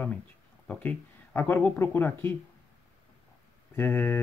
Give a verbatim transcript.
tá ok? Agora eu vou procurar aqui é,